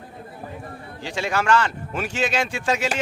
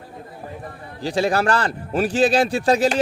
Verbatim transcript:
ये चले कामरान, उनकी अगेन तितर के लिए